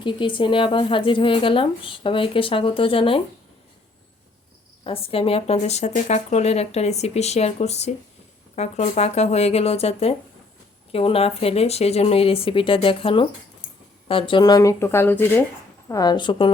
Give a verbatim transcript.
কি কিচেনে আবার হাজির হয়ে গেলাম। সবাইকে স্বাগত জানাই। আজকে আমি আপনাদের সাথে কাঁকরোলের একটা রেসিপি শেয়ার করছি। কাঁকরোল পাকা হয়ে গেল যাতে কেউ না ফেলে, সেই জন্য এই রেসিপিটা দেখানো। তার জন্য আমি একটু কালো জিরে আর শুকনো